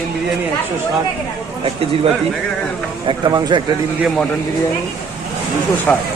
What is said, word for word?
বিরিয়ানি একশো ষাট এক কেজির বাটি, একটা মাংস একটা ডিম দিয়ে মটন বিরিয়ানি দুশো ষাট।